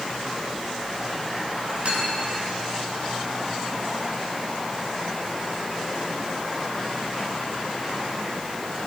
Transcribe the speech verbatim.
(no speech)